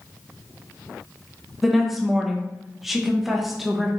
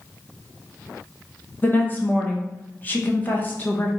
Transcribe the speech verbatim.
The next morning, she confessed to her